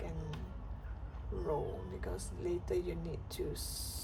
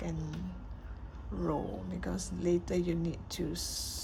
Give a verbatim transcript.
enroll because later you need to